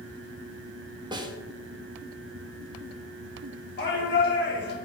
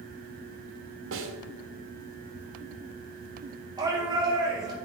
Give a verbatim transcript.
Are you ready?